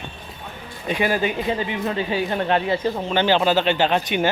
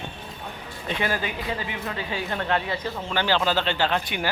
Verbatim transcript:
এখানে এখানে বিভিন্ন এখানে গাড়ি আছে, সম্পূর্ণ আমি আপনাদের কাছে দেখাচ্ছি না।